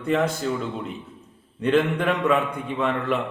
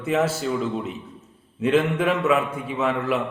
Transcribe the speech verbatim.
പ്രത്യാശയോടുകൂടി നിരന്തരം പ്രാർത്ഥിക്കുവാനുള്ള